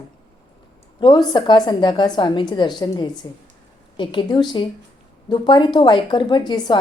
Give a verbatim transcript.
रोज सकाळ संध्याकाळ स्वामींचे दर्शन घ्यायचे. एके दिवशी दुपारी तो वाईकर भटजी स्वामी